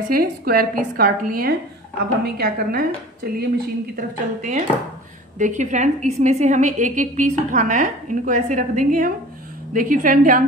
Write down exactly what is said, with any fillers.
ऐसे square piece काट लिए हैं। अब हमें क्या करना है, चलिए मशीन की तरफ चलते हैं। देखिए फ्रेंड्स, इसमें से हमें एक एक पीस उठाना है, इनको ऐसे रख देंगे हम। देखिए फ्रेंड ध्यान